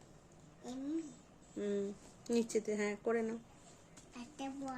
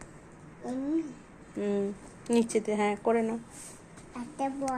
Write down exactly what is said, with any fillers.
হুম নিচেতে হ্যাঁ করে নাও।